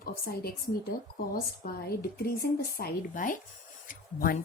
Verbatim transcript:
of side x meter caused by decreasing the side by one